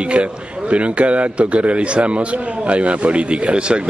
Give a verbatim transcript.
Pero en cada acto que realizamos hay una política. Exacto.